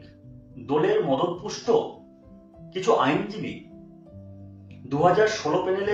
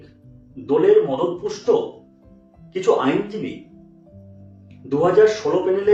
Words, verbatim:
দলের মদতপুষ্ট কিছু আইনজীবী দু হাজার ষোলো প্যানেলে